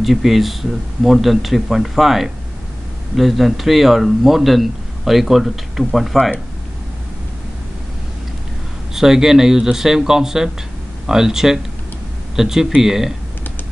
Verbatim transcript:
G P A is uh, more than three point five, less than three or more than or equal to two point five. So again I use the same concept. I'll check the G P A